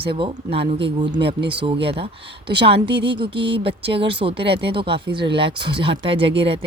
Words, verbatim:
से वो नानू की गोद में अपने सो गया था। तो शांति थी क्योंकि बच्चे अगर सोते रहते हैं तो काफ़ी रिलैक्स हो जाता है, जगे रहते हैं।